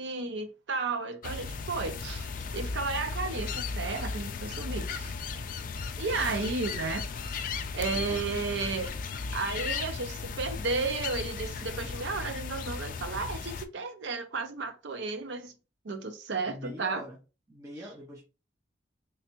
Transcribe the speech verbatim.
e tal. Então a gente foi. E fica lá é a carinha, essa serra que a gente foi subir. E aí, né? É... Aí a gente se perdeu. Ele disse, depois de meia hora a gente andou, ele falou, ah, a gente se perdeu. Quase matou ele, mas deu tudo certo, meia tá? Hora. Meia hora depois.